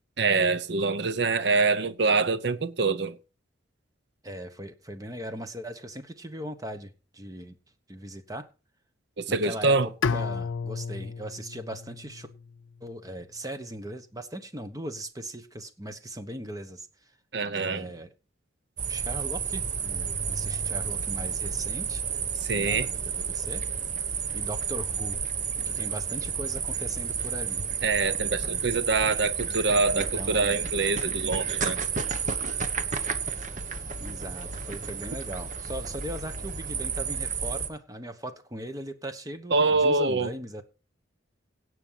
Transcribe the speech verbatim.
É, Londres é, é nublado o tempo todo. É, foi, foi bem legal. Era uma cidade que eu sempre tive vontade de, de visitar. Você Naquela gostou? época, gostei. Eu assistia bastante show, é, séries inglesas. Bastante não, duas específicas, mas que são bem inglesas. Aham. É, Sherlock, é, esse Sherlock mais recente, da, Sim. da B B C, e Doctor Who, que tem bastante coisa acontecendo por ali. É, tem bastante coisa da, da cultura, da cultura Então, inglesa de Londres, né? exato, foi, foi bem legal. Só, só deu azar que o Big Ben estava em reforma, a minha foto com ele, ele tá cheio do- de uns Oh, andaimes.